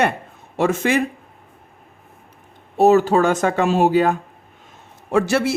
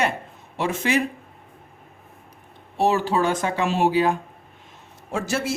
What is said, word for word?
है, और फिर और थोड़ा सा कम हो गया। और जब ये